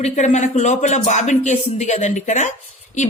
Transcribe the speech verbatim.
ఇప్పుడు ఇక్కడ మనకు లోపల బాబిన్ కేసు ఉంది కదండి. ఇక్కడ ఈ